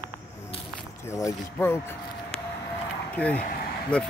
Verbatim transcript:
Tail light is broke. Okay, left.